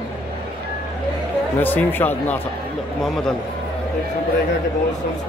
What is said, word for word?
Naseem Shah, Mohammed Ali.